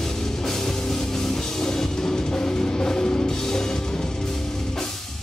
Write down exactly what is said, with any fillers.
(no speech)